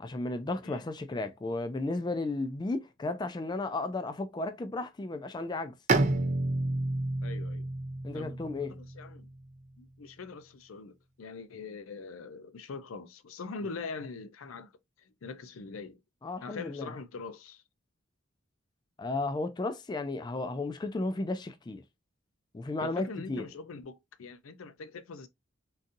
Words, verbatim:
عشان من الضغط ما يحصلش كراك. وبالنسبه للبي كتبت عشان ان انا اقدر افك واركب براحتي وما يبقاش عندي عجز. ايوه ايوه انت كتبتهم ايه؟ خلاص يا عم، مش فاكر اصلا السؤال ده يعني، آه، مش فاكر خالص، بس الحمد لله يعني الامتحان عدى. نركز في اللي جاي. اه انا الحمد خايف بصراحه لله. من التراث. آه هو التراث يعني هو هو مشكلته ان هو فيه دش كتير وفي هو معلومات الفكره ان انت مش كتير. اوبن بوك، يعني انت محتاج تحفظ